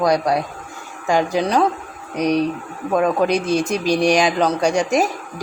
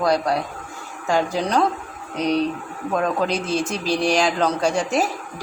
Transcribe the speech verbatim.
ভয় পায়, তার জন্য এই বড় করে দিয়েছি বেনে আর লঙ্কা যাতে